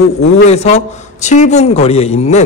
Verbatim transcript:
오후에서 칠 분 거리에 있는